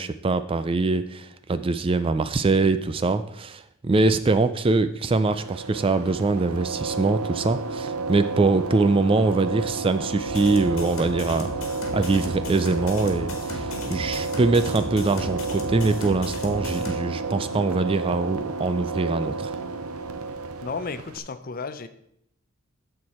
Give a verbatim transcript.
je sais pas, à Paris, la deuxième à Marseille, tout ça. Mais espérons que, ce- que ça marche parce que ça a besoin d'investissement, tout ça. Mais pour, pour le moment, on va dire, ça me suffit, euh, on va dire, à, à vivre aisément. Et je peux mettre un peu d'argent de côté, mais pour l'instant, j'y- je ne pense pas, on va dire, à en ouvrir un autre. Non, mais écoute, je t'encourage et